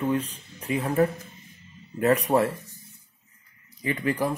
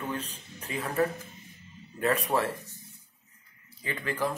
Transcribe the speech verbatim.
two is three hundred. That's why it becomes